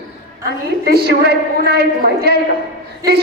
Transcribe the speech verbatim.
आणि ते शिवराय कोण आहेत माहिती आहे का?